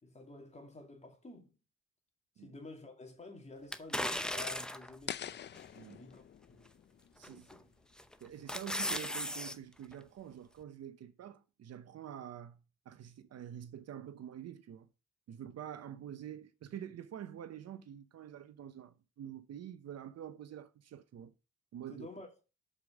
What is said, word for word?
Et ça doit être comme ça de partout. Si demain je vais en Espagne, je vis en Espagne. Et c'est ça aussi que, que, que, que j'apprends. Genre, quand je vais quelque part, j'apprends à, à, à respecter un peu comment ils vivent, tu vois. Je ne veux pas imposer. Parce que des, des fois, je vois des gens qui, quand ils arrivent dans un nouveau pays, ils veulent un peu imposer leur culture, tu vois. C'est dommage.